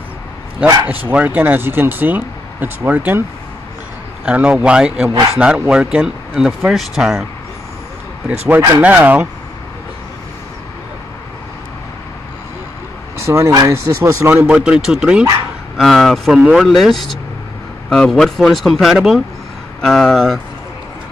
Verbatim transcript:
Yep, it's working. As you can see, it's working. I don't know why it was not working in the first time, but it's working now. So anyways, this was Lonely Boy three two three. Uh, for more lists of what phone is compatible, uh,